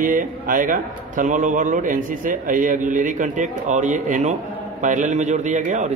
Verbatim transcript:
ये आएगा thermal overload NC से, ये ऑक्सिलरी कांटेक्ट और ये एनो पैरेलल में जोड़ दिया गया और